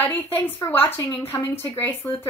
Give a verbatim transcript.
Thanks for watching and coming to Grace Lutheran.